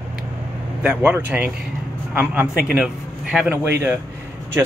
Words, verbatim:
that water tank, I'm, I'm thinking of having a way to